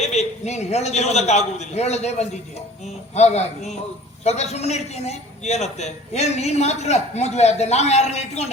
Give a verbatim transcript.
ನೀನು ಹೇಳದೆ ಬಂದಿದ್ದೀಯ, ಹಾಗಾಗಿ ಸ್ವಲ್ಪ ಸುಮ್ಮನೆ ಇರ್ತೀನಿ. ಏನತ್ತೆ ಏನ್ ನೀನ್ ಮಾತ್ರ ಮದುವೆ ಆದ, ನಾವ್ ಯಾರನ್ನ ಇಟ್ಕೊಂಡ